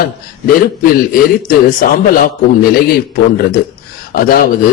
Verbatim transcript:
நெருப்பில் எரித்து சாம்பலாக்கும் நிலையை போன்றது. அதாவது